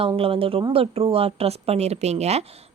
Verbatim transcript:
அவங்கள வந்து ரொம்ப ட்ரூவாக ட்ரஸ்ட் பண்ணியிருப்பீங்க.